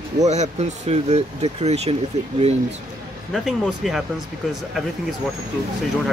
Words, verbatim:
What happens to the decoration if it rains? Nothing mostly happens because everything is waterproof, so you don't have